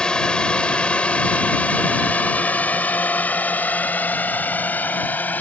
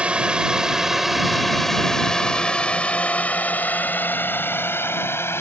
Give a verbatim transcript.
(no speech)